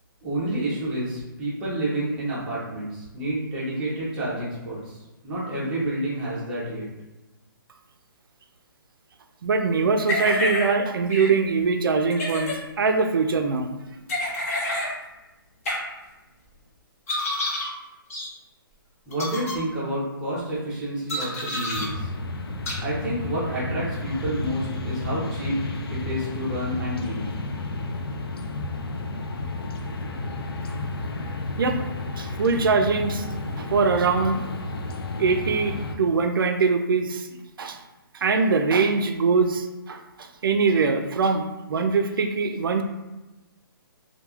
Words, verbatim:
Only issue is people living in apartments need dedicated charging spots. Not every building has that yet. But newer societies are including E V charging points as the future now. What do you think about cost efficiency of the E Vs? I think what attracts people most is how cheap it is to run and keep. Yep, full charging for around eighty to one hundred twenty rupees and the range goes anywhere from one hundred fifty ki- one